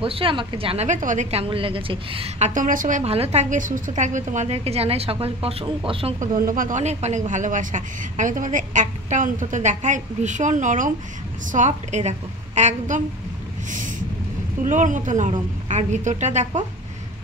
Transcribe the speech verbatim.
অবশ্যই আমাকে জানাবে তোমাদের কেমন লেগেছে। আর তোমরা সবাই ভালো থাকবে, সুস্থ থাকবে, তোমাদেরকে জানাই সকলকে অসংখ্য অসংখ্য ধন্যবাদ, অনেক অনেক ভালোবাসা। আমি তোমাদের একটা অন্তত দেখাই, ভীষণ নরম সফট, এ দেখো একদম তুলোর মতো নরম, আর ভিতরটা দেখো